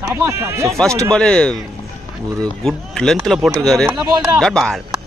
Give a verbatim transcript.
So first பாலே ஒரு good லென்த்தில் போட்டிருக்காரு. Dot ball.